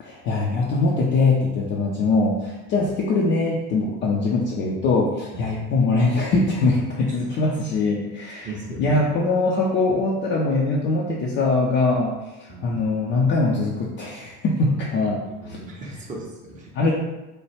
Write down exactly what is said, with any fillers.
いや、やめようと思っててって言ってる友達も、じゃあ吸ってくるねってもあの自分たちが言うと、いや、いっぽんもらえないってね、言い続きますし、いや、この箱終わったらもうやめようと思っててさが、あの、何回も続くっていうのがそうですよね。ある